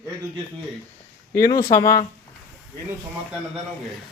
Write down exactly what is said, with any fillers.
ਇਹ ਦੂਜੇ ਸੂਏ ਇਹਨੂੰ ਸਮਾਂ ਇਹਨੂੰ ਸਮਾਂ ਤਿੰਨ ਦਿਨ ਹੋ ਗਏ।